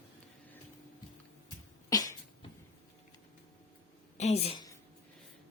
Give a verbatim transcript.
এই যে